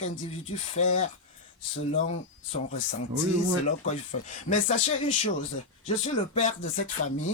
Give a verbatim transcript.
chaque individu faire selon son ressenti, oui, oui. selon quoi il fait. Mais sachez une chose, je suis le père de cette famille.